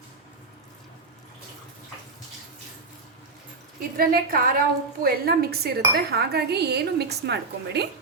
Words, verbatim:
ಇದರಲ್ಲೇ ಖಾರ ಉಪ್ಪು ಎಲ್ಲ ಮಿಕ್ಸ್ ಇರುತ್ತೆ, ಹಾಗಾಗಿ ಏನು ಮಿಕ್ಸ್ ಮಾಡ್ಕೊಂಬೇಡಿ.